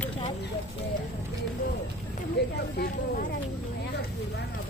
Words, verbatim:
Ito mo